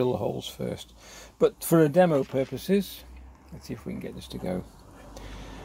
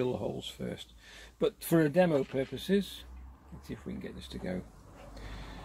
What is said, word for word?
drill the holes first. But for demo purposes, let's see if we can get this to go.